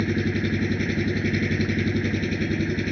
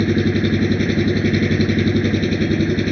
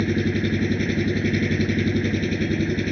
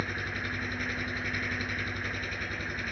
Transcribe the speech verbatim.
(no speech)